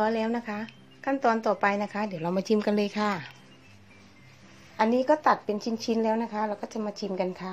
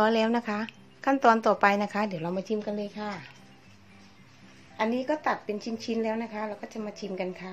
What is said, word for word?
ร้อนแล้วนะคะขั้นตอนต่อไปนะคะเดี๋ยวเรามาชิมกันเลยค่ะอันนี้ก็ตัดเป็นชิ้นๆแล้วนะคะเราก็จะมาชิมกันค่ะ